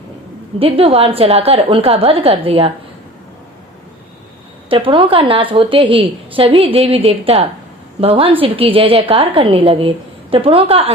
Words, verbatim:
दिव्य बाण चलाकर उनका वध कर दिया। त्रिपुरों का नाश होते ही सभी देवी देवता भगवान शिव की जय जयकार करने लगे। त्रिपुरों का